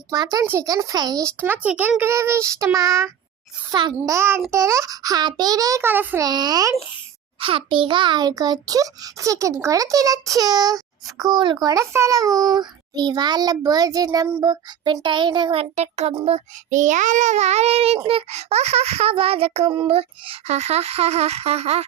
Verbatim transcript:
మాత్రం chicken fry ఇష్టమా chicken gravy ఇష్టమా? సండే అంటేనే హ్యాపీ డే కదా ఫ్రెండ్స్. హ్యాపీగా ఆడుకోవచ్చు, చికెన్ కూడా తినచ్చు, స్కూల్ కూడా సెలవు. ఇవాళ భోజనంబు వింటైన వంటకంబు ఇవాళ వారే వింటు వాదకంబు.